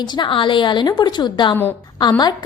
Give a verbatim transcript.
ఆలయాలను ఇప్పుడు చూద్దాము. అమర్